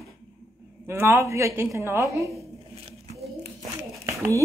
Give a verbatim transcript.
nove e oitenta e nove. E